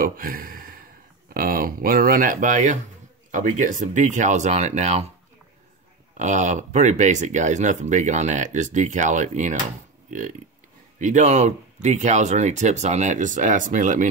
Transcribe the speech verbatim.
So, uh, want to run that by you. I'll be getting some decals on it now. Uh, pretty basic, guys. Nothing big on that. Just decal it, you know. If you don't know decals or any tips on that, just ask me. Let me know.